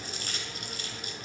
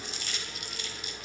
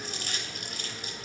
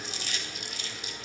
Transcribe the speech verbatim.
(no speech)